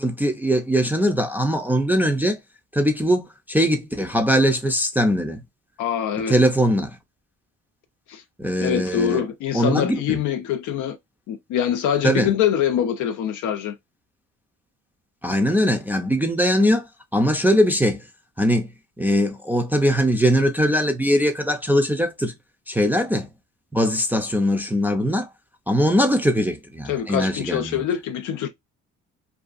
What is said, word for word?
sıkıntı ya- yaşanır da, ama ondan önce tabii ki bu şey gitti, haberleşme sistemleri, Aa, evet. telefonlar, Evet, Ee, doğru. onlar İnsanlar iyi gitti. mi kötü mü? Yani sadece bir Tabii. gün dayanır en baba telefonun şarjı. Aynen öyle. Yani bir gün dayanıyor, ama şöyle bir şey. Hani e, o tabii hani jeneratörlerle bir yere kadar çalışacaktır şeyler de. Baz istasyonları, şunlar bunlar. Ama onlar da çökecektir yani, Tabii kaç gün enerji gelmeyince. çalışabilir ki bütün